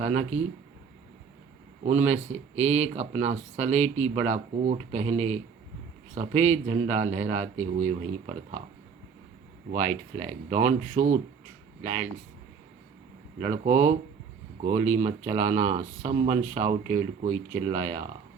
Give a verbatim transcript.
हालांकि उनमें से एक अपना सलेटी बड़ा कोट पहने सफ़ेद झंडा लहराते हुए वहीं पर था। White flag, don't shoot lands, लड़कों गोली मत चलाना, समवन शाउटेड, कोई चिल्लाया।